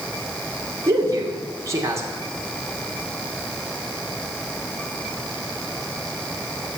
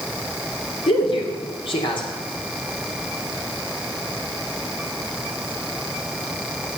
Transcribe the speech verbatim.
Did you? She asked.